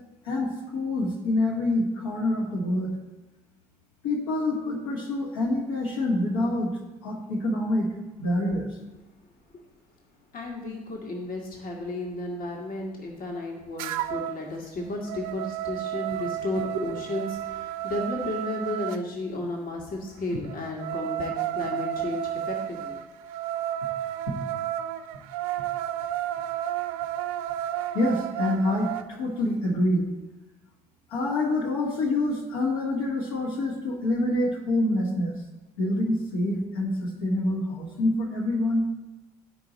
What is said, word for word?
and schools in every corner of the world. People could pursue any passion without uh, economic barriers. And we could invest heavily in the environment. Infinite world could let us reverse deforestation, restore oceans, develop renewable energy on a massive scale, and combat climate change effectively. Yes, and I totally agree. I would also use unlimited resources to eliminate homelessness, building safe and sustainable housing for everyone.